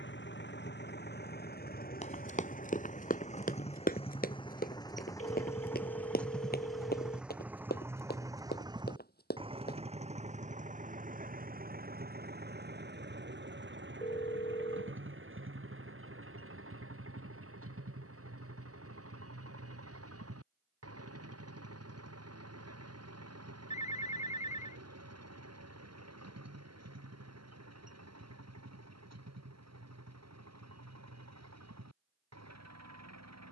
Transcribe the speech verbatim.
(no speech)